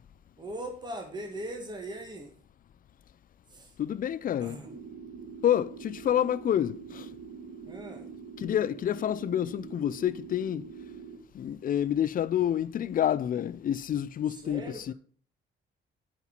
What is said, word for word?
Opa, beleza, e aí? Tudo bem, cara. Ô, deixa eu te falar uma coisa. Ah, Queria, queria falar sobre um assunto com você que tem é, me deixado intrigado, velho, esses últimos tempos, sério? assim.